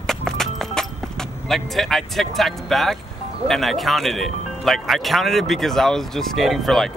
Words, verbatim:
Like t I tic-tacked back and I counted it. Like I counted it because I was just skating for like